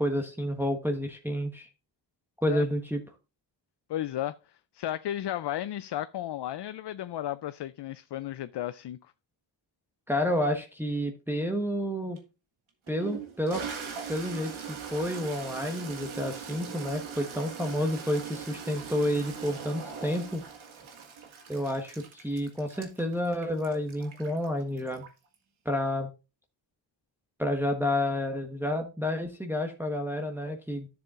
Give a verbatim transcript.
coisa assim, roupas e skins, coisas do tipo. Pois é. Será que ele já vai iniciar com online ou ele vai demorar pra ser que nem se foi no G T A cinco? Cara, eu acho que pelo, pelo, pelo, pelo jeito que foi o online do G T A cinco, né, que foi tão famoso, foi o que sustentou ele por tanto tempo, eu acho que com certeza vai vir com online já, pra, pra já dar, já dar esse gás pra galera, né, que